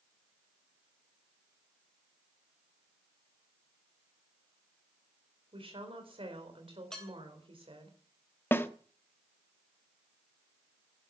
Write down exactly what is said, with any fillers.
"We shall not sail until tomorrow," he said.